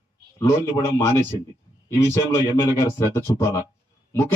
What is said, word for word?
లోన్లు ఇవ్వడం మానేసింది. ఈ విషయంలో ఎమ్మెల్యే గారు శ్రద్ధ చూపాలా.